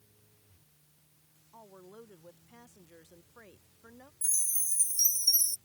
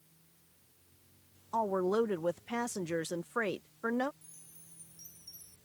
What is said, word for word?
All were loaded with passengers and freight for no